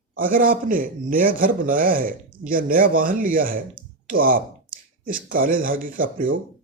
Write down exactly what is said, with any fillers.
अगर आपने नया घर बनाया है या नया वाहन लिया है तो आप इस काले धागे का प्रयोग